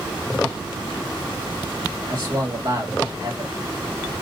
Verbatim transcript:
I swung about ever.